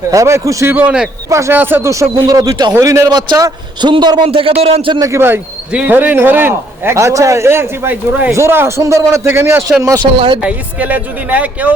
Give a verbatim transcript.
হ্যাঁ ভাই খুশি হইবে অনেক। পাশে আছে দর্শক বন্ধুরা দুইটা হরিণের বাচ্চা, সুন্দরবন থেকে ধরে আনছেন নাকি ভাই? হরিণ হরিণ আচ্ছা জোড়া সুন্দরবনের থেকে নিয়ে আসছেন মাশাআল্লাহ। স্কেলে যদি নেয় কেউ